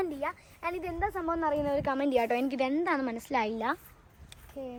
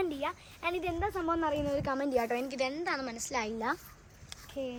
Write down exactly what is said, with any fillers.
Comment ചെയ്യുക. And ഇതെന്താ സംഭവം എന്ന് അറിയുന്നവർ കമൻറ്റ് ചെയ്യാം കേട്ടോ. എനിക്കിത് എന്താണെന്ന് മനസ്സിലായില്ല. ഓക്കെ.